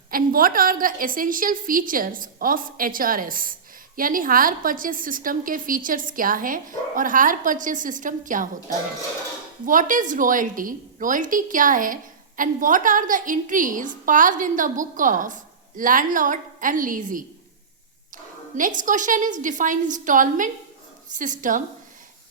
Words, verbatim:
And what are the essential features of H R S? यानी hire purchase system के features क्या है और हायर परचेज सिस्टम क्या होता है. What is royalty? रॉयल्टी क्या है? And what are the entries passed in the book of landlord and leasee? Next question is define installment system.